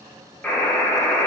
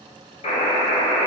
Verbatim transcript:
(no speech)